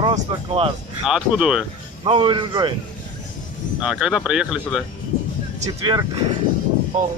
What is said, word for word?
Просто класс. А откуда вы? Новый Уренгой. А когда приехали сюда? В четверг.